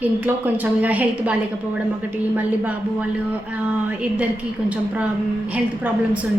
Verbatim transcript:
ఇంట్లో కొంచెం ఇక హెల్త్ బాగాలేకపోవడం ఒకటి, మళ్ళీ బాబు వాళ్ళు ఇద్దరికి కొంచెం ప్రా హెల్త్ ప్రాబ్లమ్స్ ఉండే